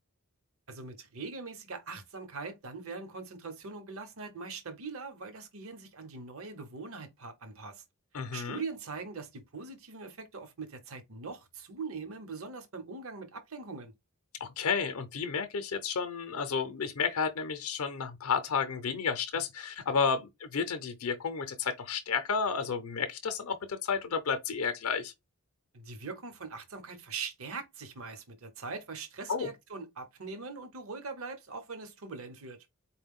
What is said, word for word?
Also mit regelmäßiger Achtsamkeit, dann werden Konzentration und Gelassenheit meist stabiler, weil das Gehirn sich an die neue Gewohnheit pa- anpasst. Mhm. Studien zeigen, dass die positiven Effekte oft mit der Zeit noch zunehmen, besonders beim Umgang mit Ablenkungen. Okay, und wie merke ich jetzt schon also, ich merke halt nämlich schon nach ein paar Tagen weniger Stress, aber wird denn die Wirkung mit der Zeit noch stärker? Also, merke ich das dann auch mit der Zeit oder bleibt sie eher gleich? Die Wirkung von Achtsamkeit verstärkt sich meist mit der Zeit, weil Oh, Stressreaktionen abnehmen und du ruhiger bleibst, auch wenn es turbulent wird.